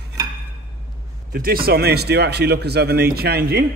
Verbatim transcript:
The discs on this do actually look as though they need changing.